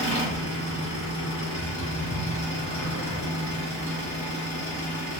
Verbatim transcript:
(no speech)